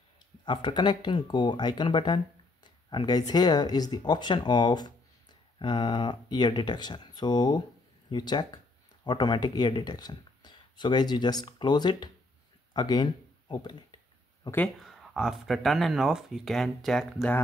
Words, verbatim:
After connecting, go icon button, and guys, here is the option of uh, ear detection. So you check automatic ear detection. So guys, you just close it, again open it. Okay, after turn and off, you can check the